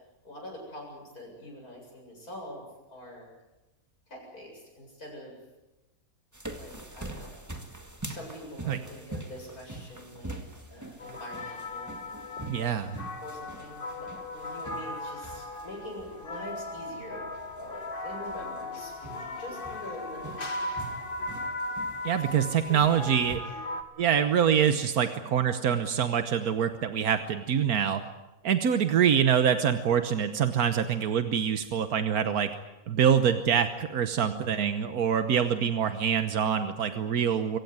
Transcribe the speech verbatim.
a lot of the problems that you and I seem to solve are tech-based instead of, like, I don't know, some people might think of this question like uh, environmental Yeah. or something, but with you and me, it's just making lives easier for family members who just live. Yeah, because technology, yeah, it really is just like the cornerstone of so much of the work that we have to do now. And to a degree, you know, that's unfortunate. Sometimes I think it would be useful if I knew how to like build a deck or something, or be able to be more hands-on with like real